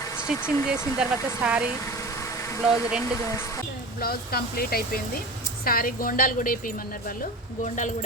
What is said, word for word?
Stitching చేసిన తర్వాత sari blouse రెండు చూస్తాం. బ్లౌజ్ కంప్లీట్ అయిపోయింది. శారీ గోండాలు కూడా వేపిమన్నారు వాళ్ళు. గోండాలు కూడా